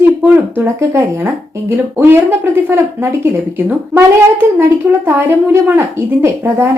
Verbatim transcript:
ഇപ്പോഴും തുടക്കക്കാരിയാണ്. എങ്കിലും ഉയർന്ന പ്രതിഫലം നടിക്ക് ലഭിക്കുന്നു. മലയാളത്തിൽ നടിക്കുള്ള താരമൂല്യമാണ് ഇതിന്റെ പ്രധാന